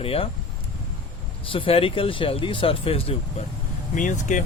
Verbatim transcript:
ਰਿਹਾ ਸਫੈਰੀਕਲ ਸ਼ੈਲ ਦੀ ਸਰਫੇਸ ਦੇ ਉੱਪਰ, ਮੀਨਸ ਕਿ